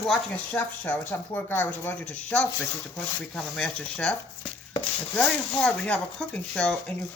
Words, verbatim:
watching a chef show and some poor guy was allergic to shellfish. He's supposed to become a master chef. It's very hard when you have a cooking show and you